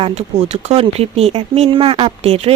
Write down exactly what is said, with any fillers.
การทุกผู้ทุกคนคลิปนี้แอดมินมาอัปเดต